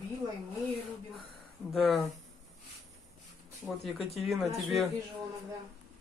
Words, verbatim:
Любила, и мы ее любим. Да. Вот, Екатерина, наша тебе... Движонок, да.